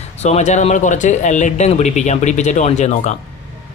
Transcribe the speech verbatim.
So മച്ചാനെ നമ്മൾ കുറച്ച് ലെഡ് അങ്ങ് പിടിപ്പിക്കാം. പിടിപ്പിച്ചിട്ട് ഓൺ ചെയ്ത് നോക്കാം.